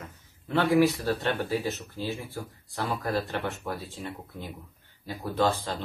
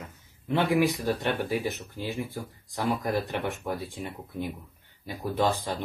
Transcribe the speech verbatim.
Mnogi misle da treba da ideš u knjižnicu samo kada trebaš podići neku knjigu, neku dosadnu